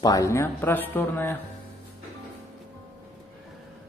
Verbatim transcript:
Спальня просторная.